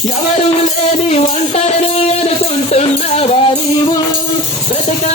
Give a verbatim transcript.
ఎవరు లేని ఒంటరి అనుకుంటున్నావా నీవు?